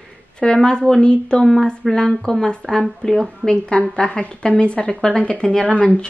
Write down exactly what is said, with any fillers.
Se ve más bonito, más blanco, más amplio. Me encanta. Aquí también se recuerdan que tenía la manchota.